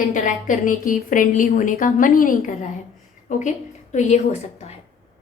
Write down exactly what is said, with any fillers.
Interact करने की, friendly होने का मन ही नहीं कर रहा है। ओके, तो ये हो सकता है।